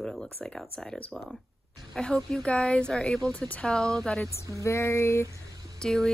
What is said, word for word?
what it looks like outside as well. I hope you guys are able to tell that it's very dewy.